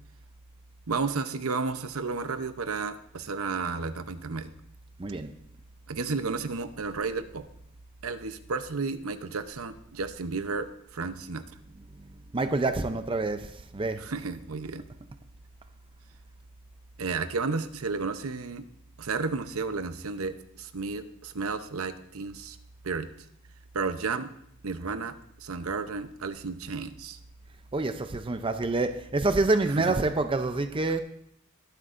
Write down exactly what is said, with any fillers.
Vamos, así que vamos a hacerlo más rápido para pasar a la etapa intermedia. Muy bien. ¿A quién se le conoce como el rey del pop? Elvis Presley, Michael Jackson, Justin Bieber, Frank Sinatra. Michael Jackson, otra vez. B. Muy bien. Eh, ¿A qué banda se le conoce, o sea, es reconocida por la canción de Smell, Smells Like Teen Spirit? Pearl Jam, Nirvana, Soundgarden, Alice in Chains. Uy, eso sí es muy fácil. Eh. Eso sí es de mis meras épocas, así que